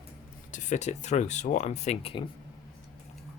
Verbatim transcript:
to fit it through. So what I'm thinking